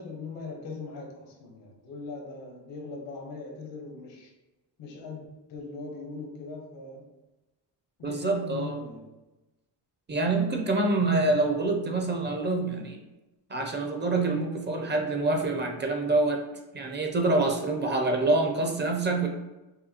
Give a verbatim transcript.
انهم يركزوا معاك اصلا يعني، يقول لا ده بيغلط بقى عمال يعتذر ومش مش قد اللي هو بيقوله كده، بالظبط فبيتضايقوا اه. يعني. يعني ممكن كمان آه، لو غلطت مثلا اقول لهم يعني عشان اتدارك الموقف اقول حد موافق مع الكلام دوت، يعني ايه تضرب عصفورين بحجر، اللي هو انقذت نفسك